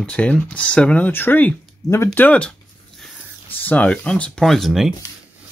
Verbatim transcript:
tin seven oh three. Never did. So, unsurprisingly,